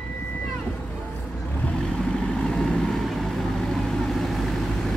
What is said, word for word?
(no speech)